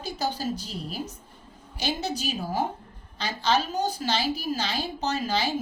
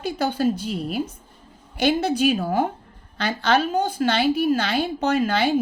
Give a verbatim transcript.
forty thousand genes in the genome and almost ninety-nine point nine